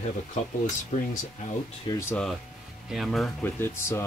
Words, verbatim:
I have a couple of springs out. Here's a hammer with its uh,